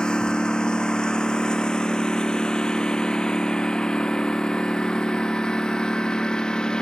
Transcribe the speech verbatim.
(no speech)